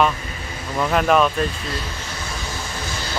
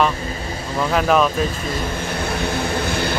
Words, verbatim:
有没有看到这一区？